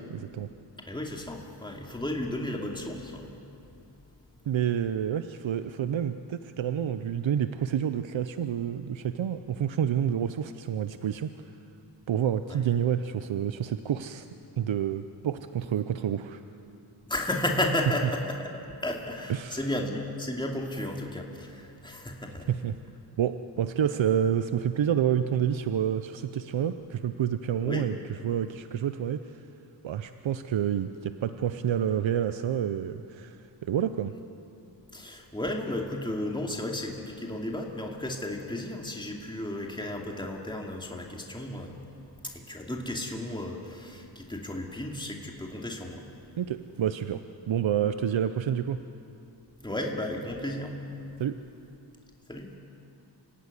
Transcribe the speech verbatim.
Exactement. Et oui, c'est ça. Ouais, il faudrait lui donner la bonne source. Mais ouais, il faudrait, faudrait même peut-être carrément lui donner les procédures de création de, de chacun en fonction du nombre de ressources qui sont à disposition pour voir qui gagnerait sur, ce, sur cette course de porte contre, contre roue. C'est bien dit, c'est bien ponctué en tout cas. Bon, en tout cas, ça, ça me fait plaisir d'avoir eu ton avis sur, sur cette question-là, que je me pose depuis un moment oui. et que je vois, que, que je vois tourner. Bah, je pense qu'il n'y a pas de point final réel à ça, et, et voilà quoi. Ouais, non, bah, écoute, euh, non, c'est vrai que c'est compliqué d'en débattre, mais en tout cas, c'était avec plaisir. Si j'ai pu euh, éclairer un peu ta lanterne sur la question, euh, et que tu as d'autres questions euh, qui te turlupinent, tu sais que tu peux compter sur moi. Ok, bah super. Bon, bah, je te dis à la prochaine du coup. Ouais, bah, avec grand plaisir. Salut. Salut.